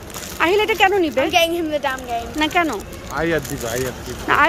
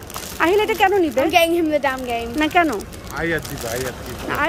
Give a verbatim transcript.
আহিল এটা কেন নিবে? না কেন? আয়াত দিবে, আয়াত দিবে।